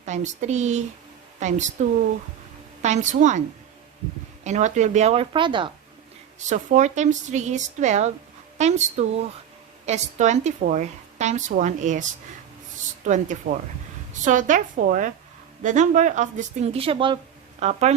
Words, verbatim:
times three, times two, times one. And what will be our product? So four times three is twelve, times two is twenty-four, times one is twenty-four. So therefore, the number of distinguishable uh,